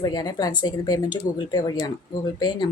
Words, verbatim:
വഴിയാണ് പ്ലാൻ അയക്കുന്ന payment Google പേ വഴിയാണ്. ഗൂഗിൾ പേ